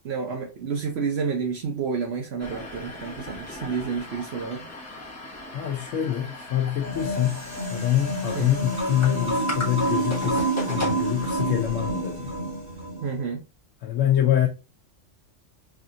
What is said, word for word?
Ne o? Ama Lucifer izlemediğim için bu oylamayı sana bırakıyorum kanka. Sen ikisini de izlemiş birisi olarak. Abi şöyle fark ettiysen adamın adamın gittiğinde Lucifer'da gözü kesik, yani gözü kısık eleman dedim. Hı hı. Hani bence bayağı